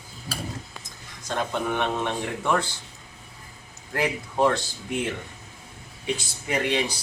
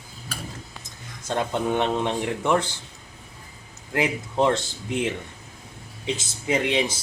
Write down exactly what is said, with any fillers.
Sarapan lang ng Red Horse. Red Horse Beer. Experience